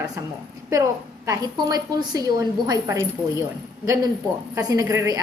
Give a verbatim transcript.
sa mo. Pero kahit po may pulso yun, buhay pa rin po yun. Ganun po, kasi nagre-react